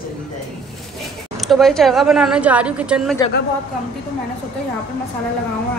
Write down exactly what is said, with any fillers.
तो भाई चरखा बनाने जा रही हूँ। किचन में जगह बहुत कम थी तो मैंने सोचा यहाँ पे मसाला लगाऊंगा।